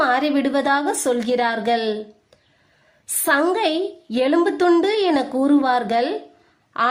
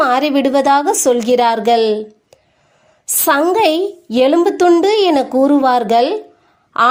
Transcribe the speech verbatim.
மாறிவிடுவதாக சொல்கிறார்கள். சங்கை எலும்பு துண்டு என கூறுவார்கள்.